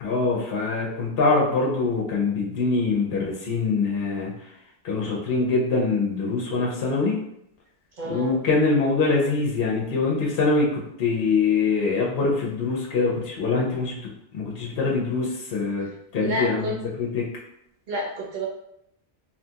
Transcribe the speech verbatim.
اه فكنت اعرف برضو كان بيديني مدرسين آه، كانوا شاطرين جدا دروس وانا في ثانوي. اه. وكان الموضوع لذيذ يعني. انت وانت في ثانوي كنت ايه اخبارك في الدروس كده؟ كنتش ولا انت مش بت... ما كنتش بتاخدي دروس آه، تعملي لا كنت، مذاكرتك؟ لا كنت